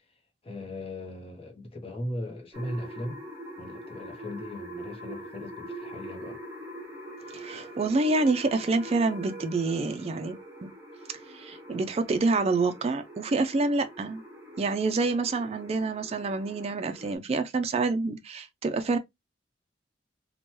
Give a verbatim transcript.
آه بتبقى هو شبه الأفلام، ولا بتبقى الأفلام دي ملهاش علاقة خالص بال في الحقيقة بقى؟ والله يعني في أفلام فعلًا بت ب يعني بتحُط إيديها على الواقع، وفي أفلام لأ، يعني زي مثلًا عندنا مثلًا لمّا بنيجي نعمل أفلام، في أفلام ساعات بتبقى فعلًا